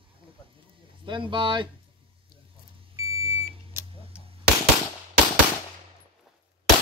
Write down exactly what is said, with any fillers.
Stand by.